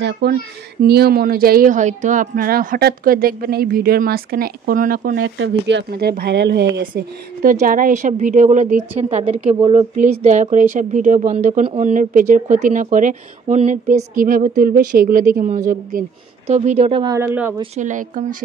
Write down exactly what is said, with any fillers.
এখন নিয়ম অনুযায়ী হয়তো আপনারা হঠাৎ করে দেখবেন এই ভিডিওর মাঝখানে কোনো না কোনো একটা ভিডিও আপনাদের ভাইরাল হয়ে গেছে। তো যারা এসব ভিডিওগুলো দিচ্ছেন তাদেরকে বলবো প্লিজ দয়া করে এইসব ভিডিও বন্ধ করুন, অন্যের পেজের ক্ষতি না করে অন্যের পেজ কীভাবে তুলবে সেইগুলো দিকে মনোযোগ দিন। তো ভিডিওটা ভালো লাগলে অবশ্যই লাইক কমেন্ট